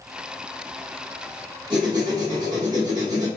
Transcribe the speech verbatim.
(no speech)